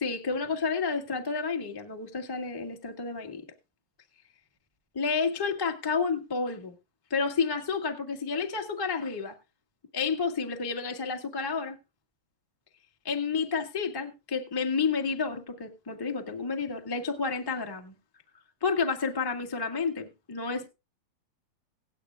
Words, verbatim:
Sí, que una cucharita de extracto de vainilla. Me gusta usar el, el extracto de vainilla. Le echo el cacao en polvo, pero sin azúcar, porque si ya le eché azúcar arriba, es imposible que yo venga a echarle azúcar ahora. En mi tacita, que en mi medidor, porque como te digo, tengo un medidor, le echo cuarenta gramos. Porque va a ser para mí solamente. No es